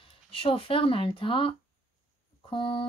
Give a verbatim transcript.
شوفير معناتها